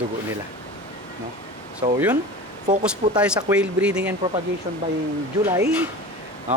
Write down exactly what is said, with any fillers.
dugo nila, no? So yun, focus po tayo sa quail breeding and propagation by July.